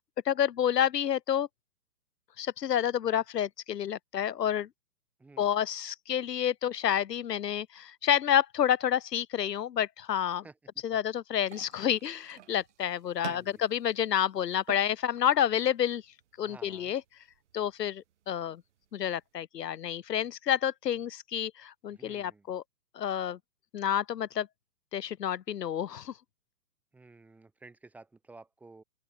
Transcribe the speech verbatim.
But अगर बोला भी है तो सबसे ज्यादा तो बुरा फ्रेंड्स के लिए लगता है। और हुँ। बॉस के लिए तो शायद ही मैंने शायद मैं अब थोड़ा थोड़ा सीख रही हूँ, बट हाँ, सबसे ज्यादा तो फ्रेंड्स को ही लगता है बुरा, अगर कभी मुझे ना बोलना पड़ा, if I am not available हाँ, उनके हाँ। लिए, तो फिर अ, मुझे लगता है कि यार नहीं, फ्रेंड्स का तो थिंग्स कि उनके लिए हुँ, आपको अ, ना तो मतलब they should not be no. Hmm, friends के साथ मतलब आपको